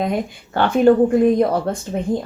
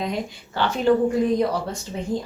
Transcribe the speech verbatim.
है। काफ़ी लोगों के लिए ये अगस्त में ही